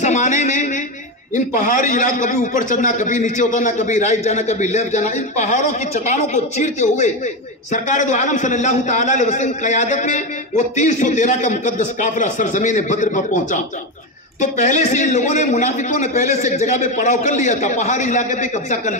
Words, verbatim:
जमाने में इन पहाड़ी इलाकों, कभी ऊपर चढ़ना, कभी नीचे उतरना, कभी राइट जाना, कभी लेफ्ट जाना, इन पहाड़ों की चट्टानों को चीरते हुए सरकार दो आलम सल्लल्लाहु ताला अलैहि वसल्लम की क़यादत में वो तीन सौ तेरह का मुकद्दस काफिला सरजमीन बद्र पर पहुंचा। तो पहले से इन लोगों ने, मुनाफिकों ने पहले से एक जगह पे पड़ाव कर लिया था, पहाड़ी इलाके पे कब्जा कर लिया।